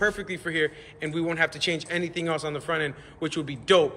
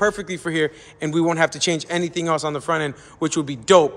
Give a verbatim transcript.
perfectly for here, and we won't have to change anything else on the front end, which will be dope.